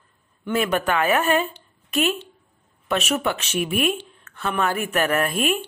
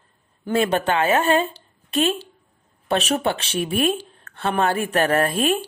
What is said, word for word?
में बताया है कि पशु पक्षी भी हमारी तरह ही